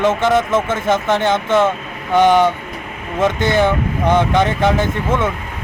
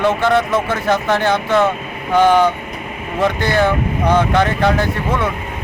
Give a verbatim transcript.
लवकरात लवकर शासनाने आमचं वरती कार्य काढण्याची बोलून